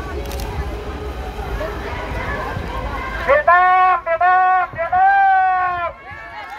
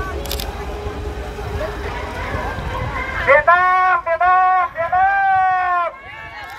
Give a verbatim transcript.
Vietnam, Vietnam, Vietnam.